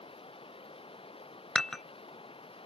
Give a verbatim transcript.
(no speech)